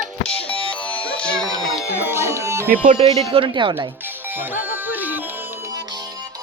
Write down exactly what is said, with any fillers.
मी photo edit करून ठेवलाय.